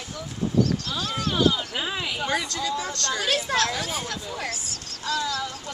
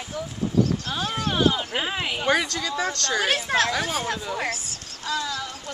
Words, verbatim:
Oh, nice. Where did you get that shirt? What is that? What's that for? Uh,